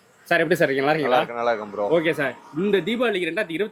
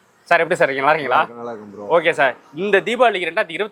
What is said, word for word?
Sir எப்படி sir இருக்கீங்க? நல்லா இருக்கீங்களா? நல்லா இருக்கும் ப்ரோ. ஓகே சார், இந்த தீபாவளிக்கு ரெண்டாயிரத்தி இருபத்தி